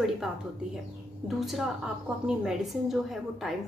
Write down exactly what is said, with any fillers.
बड़ी बात होती है। दूसरा, आपको अपनी मेडिसिन जो है वो टाइम